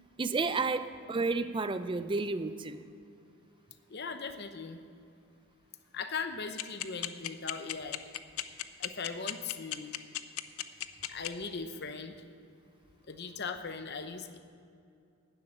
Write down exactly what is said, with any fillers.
Is A I already part of your daily routine? Yeah, definitely. I can't basically do anything without A I. If I want to, I need a friend, a digital friend. I use